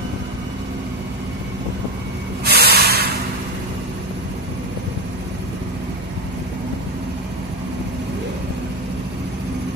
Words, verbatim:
(no speech)